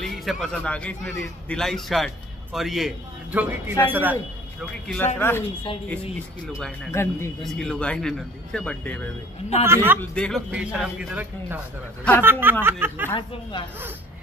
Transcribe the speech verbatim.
इसे पसंद आ गई, इसमें दिलाई शर्ट और ये जो कि किलसरा जो कि किलसरा इस, इसकी लुगाई ने गंदी इसकी लुगाई ने नंदी इसे बर्थडे पे देख लो बेशरम की तरह कितना